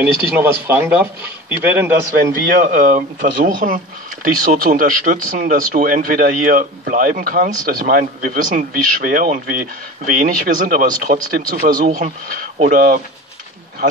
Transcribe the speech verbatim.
Wenn ich dich noch was fragen darf, wie wäre denn das, wenn wir äh, versuchen, dich so zu unterstützen, dass du entweder hier bleiben kannst, also ich meine, wir wissen, wie schwer und wie wenig wir sind, aber es trotzdem zu versuchen, oder